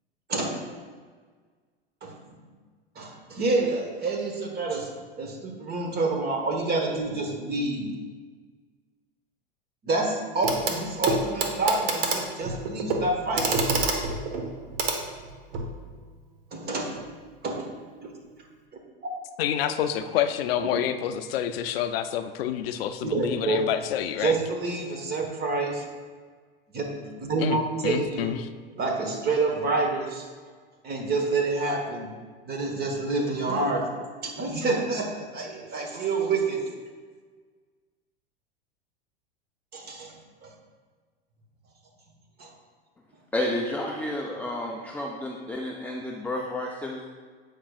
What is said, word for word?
Yeah, and they still got a, a stupid room talking about all you got to do is just believe. That's all. His ultimate doctrine is just, just believe, stop fighting. So you're not supposed to question no more. You ain't supposed to study to show thyself approved. You're just supposed to believe what everybody tell you, right? Just believe, accept Christ. Just let him mm, take mm, you mm. like a straight up virus, and just let it happen. Let it just live in your heart, like like, like real wicked. Hey, did y'all hear um Trump didn't they didn't end the birthright citizen?